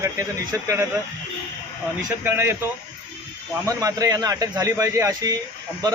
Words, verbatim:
घटनेचा निषेध करण्याचा निषेध करण्यात येतो. वामन म्हात्रे यांना अटक झाली पाहिजे अशी अंबर